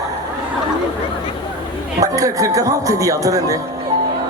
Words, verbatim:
มันเกิดขึ้นกับเฮาทีเดียวเท่านั้นเอง